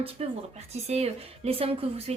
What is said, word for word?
un petit peu, vous répartissez les sommes que vous souhaitez